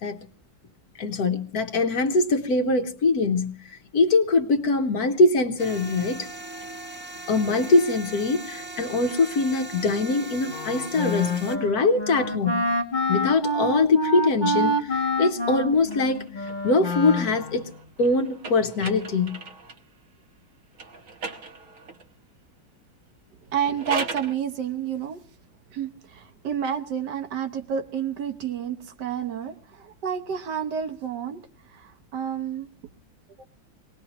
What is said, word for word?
that and sorry that enhances the flavor experience. Eating could become multi-sensory, right? A multi-sensory and also feel like dining in a five-star restaurant right at home. Without all the pretension, it's almost like your food has its own personality. And that's amazing, you know. Imagine an edible ingredient scanner like a handheld wand. Um,